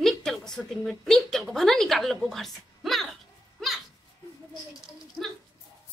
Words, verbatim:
निकल को सो तीन मिनट निकल को भना निकाल लो घर से मार मार, मार।